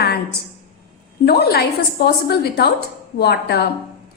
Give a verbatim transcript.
plant. No life is possible without water.